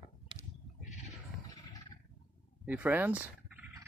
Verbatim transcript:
Hey friends,